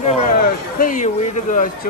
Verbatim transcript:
这个可以为这个酒。